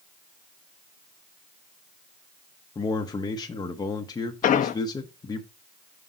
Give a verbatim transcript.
For more information or to volunteer, please visit